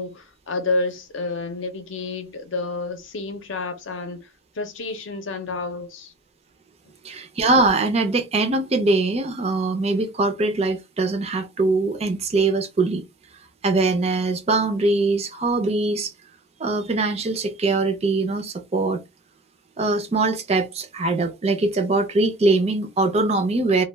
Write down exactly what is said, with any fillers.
others uh, navigate the same traps and frustrations and doubts. Yeah, and at the end of the day, uh, maybe corporate life doesn't have to enslave us fully. Awareness, boundaries, hobbies, uh, financial security, you know, support, uh, small steps add up. Like it's about reclaiming autonomy where